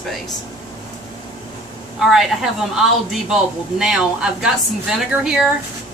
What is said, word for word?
face. Alright, I have them all debubbled. Now, I've got some vinegar here.